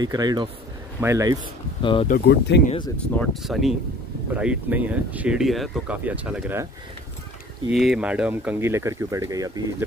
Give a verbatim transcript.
bike ride of my life. Uh, the good thing is it's not sunny, bright नहीं है, shady है, तो काफ़ी अच्छा लग रहा है. ये मैडम कंगी लेकर क्यों बैठ गई अभी?